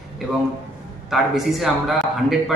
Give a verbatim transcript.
এবং তার বেসিসে আমরা হান্ড্রেড